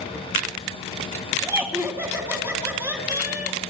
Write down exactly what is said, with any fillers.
(no speech)